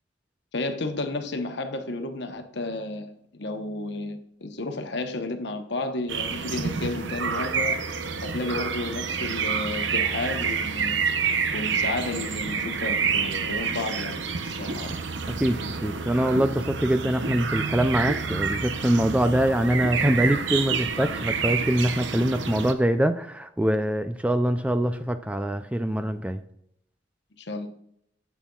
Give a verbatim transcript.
فهي بتفضل نفس المحبة في قلوبنا، حتى لو ظروف الحياة شغلتنا عن بعض، لما تيجي نتقابل تاني مرة هتلاقي برضه نفس الترحاب وال- والسعادة اللي بنشوفها في في عيون بعض يعني بصراحة. اكيد اكيد، انا والله اتبسطت جدا يا احمد بالكلام معاك بالذات في الموضوع ده. يعني انا كان بقالي كتير ما شفتكش، فكويس ان احنا اتكلمنا في موضوع زي ده. وان شاء الله ان شاء الله اشوفك على خير المره الجايه. إن شاء الله.